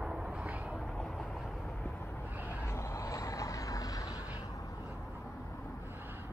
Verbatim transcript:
(no speech)